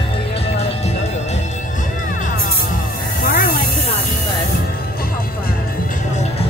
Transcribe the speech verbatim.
Mara went to Naughty Bus. How fun.